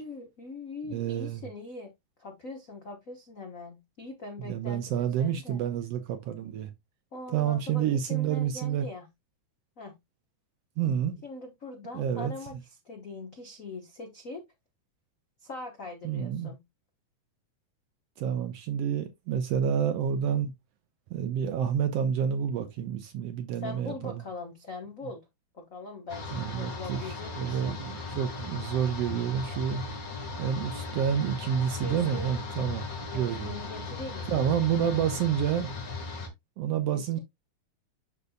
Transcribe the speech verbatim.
İyi, iyi, Ee, iyisin iyi. Kapıyorsun, kapıyorsun hemen. İyi ben Ya ben beklerdim sana demiştim üzerinde. ben hızlı kaparım diye. O Tamam, alta şimdi bak isimler isimler geldi misimler. ya. Heh. Hı, Şimdi burada evet. aramak istediğin kişiyi seçip sağa Hı, kaydırıyorsun. tamam, şimdi mesela oradan e, bir Ahmet amcanı bul bakayım, ismini bir deneme Sen bul yapalım. bakalım, sen bul. Bakalım ben seni de Dur, bulabilecek şöyle miyim? çok zor görüyorum şu en üstten ikincisi değil mi? Heh, Neyse, tamam, gördüm. resmini getireyim mi? Tamam, buna basınca ona basın